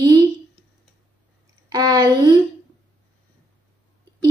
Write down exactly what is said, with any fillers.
E L